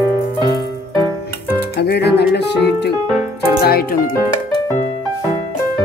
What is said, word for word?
അതൊരു നല്ല സ്വീറ്റ് ചെറുതായിട്ടൊന്ന് കിട്ടും.